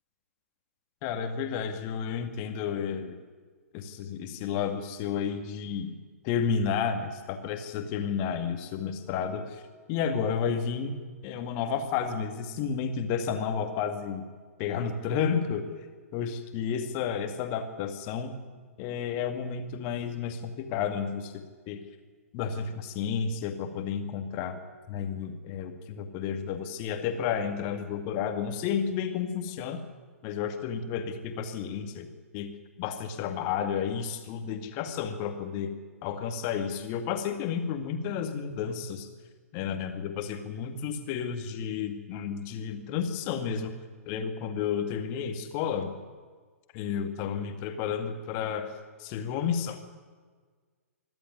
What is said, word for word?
Cara, é verdade, eu, eu entendo é, esse, esse lado seu aí de terminar, né? Você está prestes a terminar aí o seu mestrado, e agora vai vir é, uma nova fase, mas esse momento dessa nova fase pegar no tranco, eu acho que essa, essa adaptação é, é o momento mais, mais complicado, onde você tem que ter bastante paciência para poder encontrar aí, é, o que vai poder ajudar você, até para entrar no doutorado. Eu não sei muito bem como funciona, mas eu acho também que vai ter que ter paciência, vai ter que ter bastante trabalho, aí estudo, dedicação para poder alcançar isso. E eu passei também por muitas mudanças, né, na minha vida. Eu passei por muitos períodos de, de transição mesmo. Eu lembro quando eu terminei a escola, eu estava me preparando para servir uma missão.